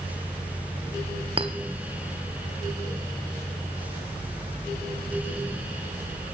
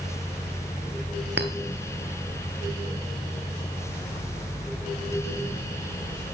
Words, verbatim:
(no speech)